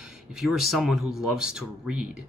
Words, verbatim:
If you are someone who loves to read,